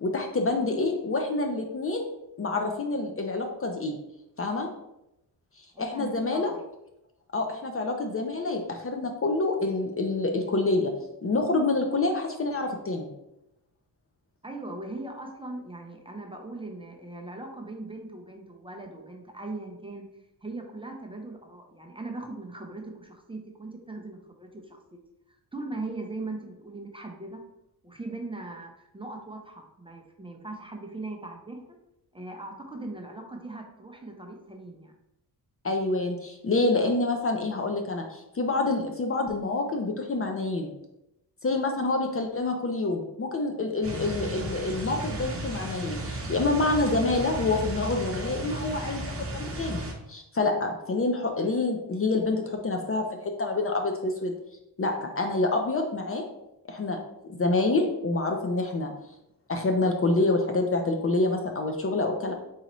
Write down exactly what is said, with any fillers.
وتحت بند ايه، واحنا الاثنين معرفين العلاقه دي ايه. فاهمه؟ احنا زماله، اه احنا في علاقه زماله، يبقى اخرنا كله ال ال الكليه، نخرج من الكليه محدش فينا يعرف التاني. ايوه، وهي اصلا يعني انا بقول ان العلاقه بين بنت وبنت وولد وبنت ايا كان هي كلها تبادل اراء. يعني انا باخد من خبرتك وشخصيتك وانت بتاخدي من خبرتي وشخصيتي. طول ما هي زي ما انت بتقولي متحدده وفي بينا نقط واضحه ما ينفعش حد فينا يتعداها، اعتقد ان العلاقه دي هتروح لطريق سليم يعني. ايوه، ليه؟ لان مثلا ايه، هقول لك انا في بعض في بعض المواقف بتوحي معنيين. زي مثلا هو بيكلمها كل يوم، ممكن الموقف ده يوحي معنيين، يا اما معنى زماله هو في دماغه زماله، يا اما هو عايز ياخد حد تاني. فلا، فليه نحط، ليه هي البنت تحط نفسها في الحته ما بين الابيض والاسود؟ لا، انا يا ابيض معاه، احنا زمايل ومعروف ان احنا اخرنا الكليه والحاجات بتاعت الكليه مثلا او الشغل او الكلام